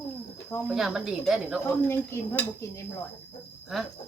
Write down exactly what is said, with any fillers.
พยายามมันดีได้หนิเราอดยังกินเพื่อบุกินเอ็มร้อยฮะ